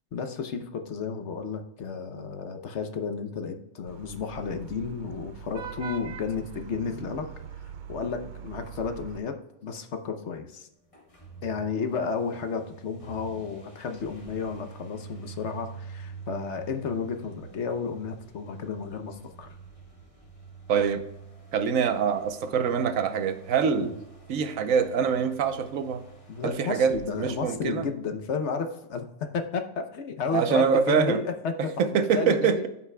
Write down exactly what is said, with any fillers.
بس يا سيدي، كنت زي ما بقول لك، آه، تخيل كده ان انت لقيت مصباح علاء الدين وفرجته وجنت الجن طلع لك وقال لك معاك ثلاث امنيات بس فكر كويس. يعني ايه بقى اول حاجة هتطلبها؟ وهتخبي امنية ولا هتخلصهم بسرعة؟ فانت من وجهة نظرك ايه اول امنية هتطلبها كده من غير ما تفكر؟ طيب، خليني استقر منك على حاجات. هل في حاجات انا ما ينفعش اطلبها؟ هل في مش مصري حاجات ده، مش مصري ممكنة؟ جدا، فاهم؟ عارف انا يعني انا عشان ابقى اتفرجت فاهم. عليه. اتفرجت عليه.